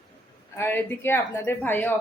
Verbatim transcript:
আর এদিকে আপনাদের ভাইয়া